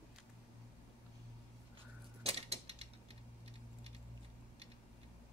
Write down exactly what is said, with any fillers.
(no speech)